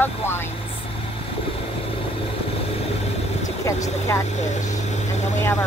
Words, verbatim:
Jug lines to catch the catfish. And then we have our